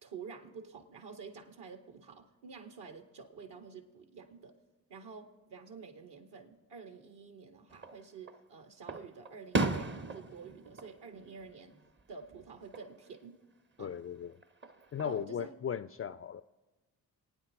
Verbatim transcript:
土壤不同，然后所以长出来的葡萄酿出来的酒味道会是不一样的。然后比方说每个年份，二零一一年的话会是呃小雨的，二零一二年是多雨的，所以二零一二年的葡萄会更甜。对对对。那我问、就是、问一下好了，